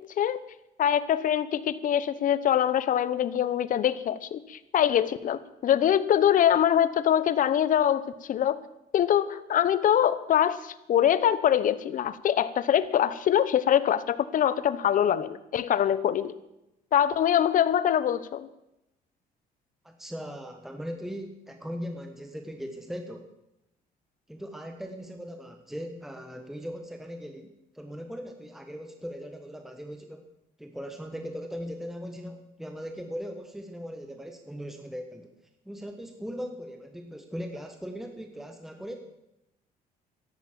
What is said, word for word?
হচ্ছে, তাই একটা ফ্রেন্ড টিকিট নিয়ে এসেছে যে চল আমরা সবাই মিলে গিয়ে মুভিটা দেখে আসি। তাই গেছিলাম। যদিও একটু দূরে, আমার হয়তো তোমাকে জানিয়ে যাওয়া উচিত ছিল, কিন্তু আমি তো ক্লাস করে তারপরে গেছি। লাস্টে একটা স্যারের ক্লাস ছিল, সে স্যারের ক্লাসটা করতে না অতটা ভালো লাগে না, এই কারণে করিনি। তা তুমি আমাকে এমন কেন বলছো? আচ্ছা, তার মানে তুই এখন গিয়ে মানছিস যে তুই গেছিস, তাই তো? কিন্তু আরেকটা জিনিসের কথা ভাব যে আহ, তুই যখন সেখানে গেলি, তোর মনে পড়ে না তুই আগের বছর তোর রেজাল্টটা কতটা বাজে হয়েছিল? তুই পড়াশোনা থেকে, তোকে তো আমি যেতে না বলছি না, তুই আমাদেরকে বলে অবশ্যই সিনেমা হলে যেতে পারিস বন্ধুদের সঙ্গে দেখা ফেলতে। কিন্তু সেটা তুই স্কুল বাঙ্ক করি, মানে তুই স্কুলে ক্লাস করবি না, তুই ক্লাস না করে